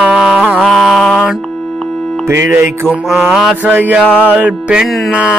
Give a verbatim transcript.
பிழைக்கும் ஆசையால் பெண்ணா